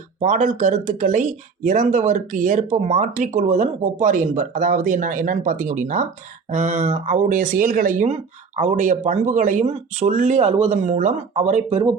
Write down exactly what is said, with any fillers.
பாடல் கருத்துக்களை இறந்தவருக்கு ஏற்ப மாற்றிக்கொள்வதன் ஒப்பார் என்பர். அதாவது என்ன என்னன்னு பார்த்தீங்க அப்படின்னா, அவருடைய செயல்களையும் அவருடைய பண்புகளையும் சொல்லி அழுவதன் மூலம் அவரை பெருமை